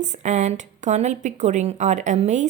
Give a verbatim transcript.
and Cornell Pickering are amazing